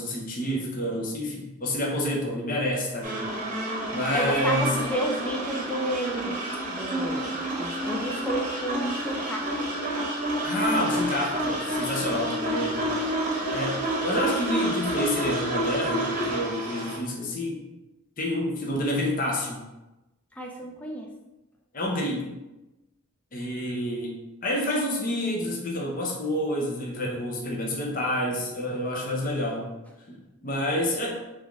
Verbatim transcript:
científicas, enfim. Ou se ele aposentou, ele merece, tá ligado? Eu tentava Mas. ver os vídeos do, do, do discurso do Caco. Ah, o Chicago, sensacional também. É, mas eu acho que de de influência moderna, que eu vejo física assim, tem um que o nome dele é Veritácio. Ah, isso eu não conheço. É um gringo. E aí ele faz uns vídeos explicando algumas coisas, ele traz alguns experimentos mentais, eu, eu acho mais legal. Mas é,